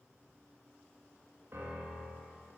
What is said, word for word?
(no speech)